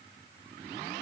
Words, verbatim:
(no speech)